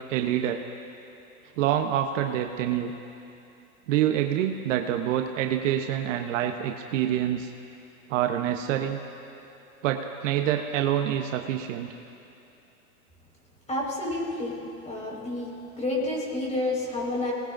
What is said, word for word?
a leader long after their tenure. Do you agree that uh, both education and life experience are necessary, but neither alone is sufficient? Absolutely. Uh, the greatest leaders have an